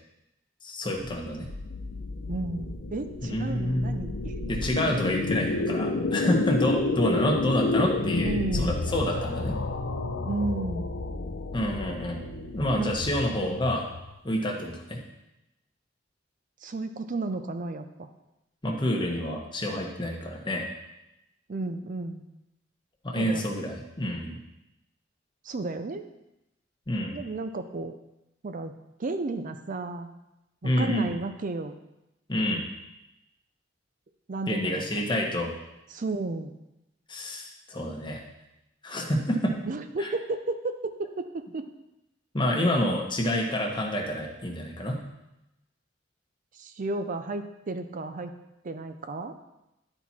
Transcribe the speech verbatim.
そういうことなんだね。うん、え、違うの、うん、何？で違うとは言ってないからど, どうなのどうだったのっていう、うん、そうだそうだったんだね。うん、うんうんうん。まあじゃあ塩の方が浮いたってことね。そういうことなのかな、やっぱ。まあプールには塩入ってないからね。うんうん。まあ、塩素ぐらい。うん。そうだよね。うん。でもなんかこう、ほら、原理がさ、わかんないわけよ。うん。うん、原理が知りたいと。そう。そうだね。まあ今の違いから考えたらいいんじゃないかな。塩が入ってるか入ってないか？